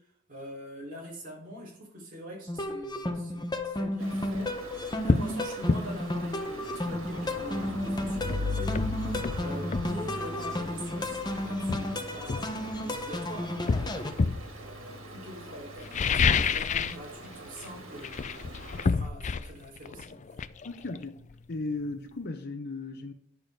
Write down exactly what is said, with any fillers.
euh, là récemment, et je trouve que c'est vrai que c'est c'est- c'est très bien fait. Là, pour l'instant, je suis loin d'en avoir exploité toutes les toutes les fonctionnalités, euh, mais euh, dans la collection, c'est absolument pas obligatoire, hein. Toute autre euh, application vraiment gratuite, simple, fera, fera très bien l'affaire aussi. Ok, ok. Et euh, du coup, bah, j'ai une, j'ai une